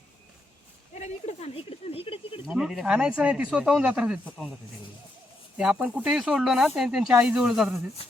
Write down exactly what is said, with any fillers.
आणायचं नाही, ती स्वतःहून जात राहते. स्वतःहून जाते ते आपण कुठेही सोडलो ना त्यांच्या आई जवळ जात राहते.